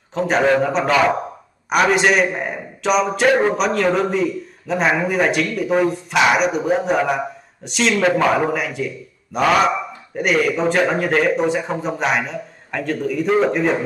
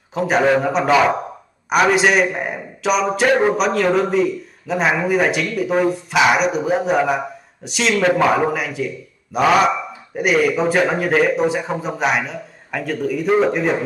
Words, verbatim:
không trả lời nó còn đòi. a bê xê mẹ cho nó chết luôn. Có nhiều đơn vị ngân hàng công ty tài chính bị tôi phá ra từ bữa đến giờ là xin mệt mỏi luôn đấy anh chị. Đó, thế thì câu chuyện nó như thế, tôi sẽ không rông dài nữa, anh chị tự ý thức được cái việc